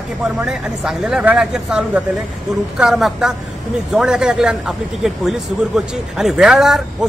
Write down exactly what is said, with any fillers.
प्रमाणे आणि सांगलेल्या वेळाचेर चालू जातले. पूण उपकार मागता तुम्ही जोण एका एकल्यान आपली तिकेट पयलीच सुगूर करची आणि वेळार हो